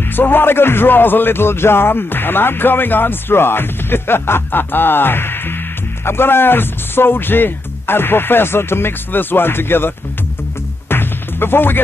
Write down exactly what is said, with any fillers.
So Rodigan draws a little John, and I'm coming on strong. I'm gonna ask Soji and Professor to mix this one together. Before we get